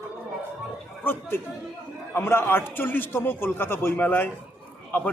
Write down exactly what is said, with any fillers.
প্রত্যেকে আমরা আটচল্লিশতম কলকাতা বইমেলায়